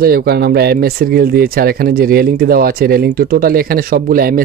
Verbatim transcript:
কারণ আমরা MSc grill দিয়েছি আর এখানে যে রেলিংটি দেওয়া আছে রেলিংটি টোটালি এখানে সবগুলো এমএস